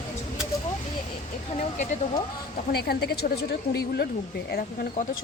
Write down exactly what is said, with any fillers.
ঝুলিয়ে দেবো, দিয়ে এখানেও কেটে দেবো, তখন এখান থেকে ছোটো ছোটো কুঁড়িগুলো ঢুকবে। এরকম এখানে কত